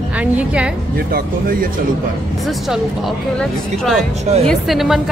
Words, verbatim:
And ये क्या है? ये टाको है, ये चालूपा है। This is चालूपा। Okay, let's try. ये सिनेमन